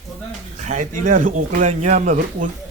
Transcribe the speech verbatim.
Qaytinglar o'qilangami bir